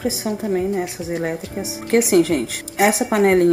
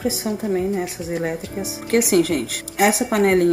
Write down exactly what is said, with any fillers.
pressão também nessas elétricas. Porque assim, gente, essa panelinha